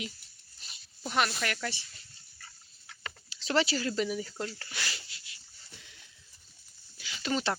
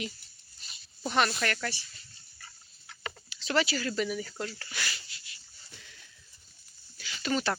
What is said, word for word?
Поганка якась. Собачі гриби на них кажуть. Тому так,